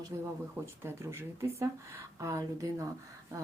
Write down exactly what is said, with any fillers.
Можливо, ви хочете одружитися, а людина